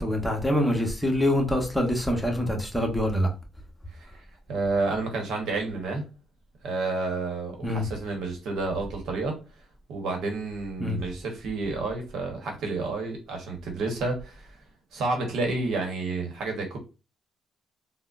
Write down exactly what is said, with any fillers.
طب انت هتعمل ماجستير ليه وانت اصلا لسه مش عارف انت هتشتغل بيه ولا لا؟ آه، انا ما كانش عندي علم ما، آه، امم. وحاسس ان الماجستير ده افضل طريقه. وبعدين امم. الماجستير فيه اي اي، فحاجه الاي اي عشان تدرسها صعب تلاقي يعني حاجه زي